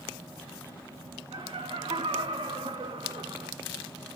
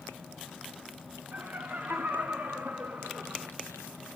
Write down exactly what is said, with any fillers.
(no speech)